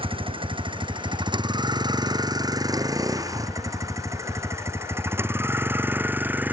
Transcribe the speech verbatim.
(no speech)